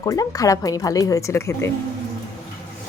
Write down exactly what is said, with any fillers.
করলাম, খারাপ হয়নি, ভালোই হয়েছিল খেতে।